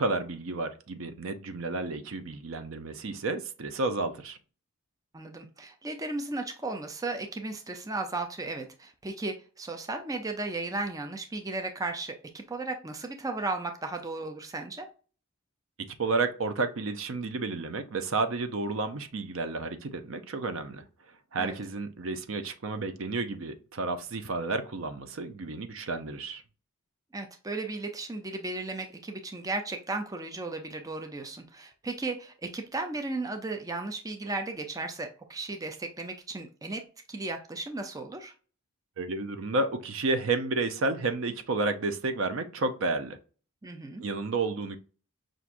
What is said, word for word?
Bu kadar bilgi var gibi net cümlelerle ekibi bilgilendirmesi ise stresi azaltır. Anladım. Liderimizin açık olması ekibin stresini azaltıyor, evet. Peki sosyal medyada yayılan yanlış bilgilere karşı ekip olarak nasıl bir tavır almak daha doğru olur sence? Ekip olarak ortak bir iletişim dili belirlemek ve sadece doğrulanmış bilgilerle hareket etmek çok önemli. Evet. Herkesin resmi açıklama bekleniyor gibi tarafsız ifadeler kullanması güveni güçlendirir. Evet, böyle bir iletişim dili belirlemek ekip için gerçekten koruyucu olabilir, doğru diyorsun. Peki ekipten birinin adı yanlış bilgilerde geçerse o kişiyi desteklemek için en etkili yaklaşım nasıl olur? Öyle bir durumda o kişiye hem bireysel hem de ekip olarak destek vermek çok değerli. Hı hı. Yanında olduğunu